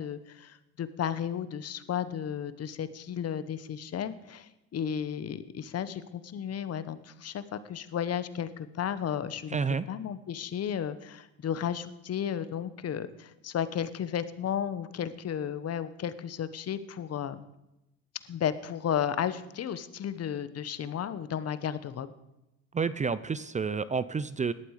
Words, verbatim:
de de paréo, de soie de de cette île, heu, des Seychelles et et ça, j'ai continué, ouais, dans tout chaque fois que je voyage quelque part, heu, je ne Mmh peux pas mh. m'empêcher, heu, de rajouter, heu, donc heu, soit quelques vêtements ou quelques, ouais, ou quelques objets pour, heu, beh, pour, heu, ajouter au style de de chez moi ou dans ma garde-robe. Oui, puis en plus, heu, en plus de